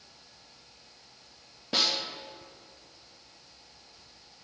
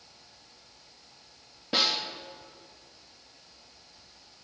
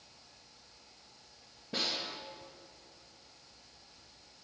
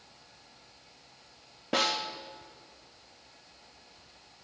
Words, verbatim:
(no speech)